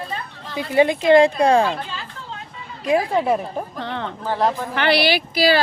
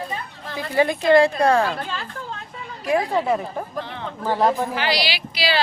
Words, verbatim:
पिकलेले केळ आहेत का? केळ का डायरेक्ट? मला पण एक केळ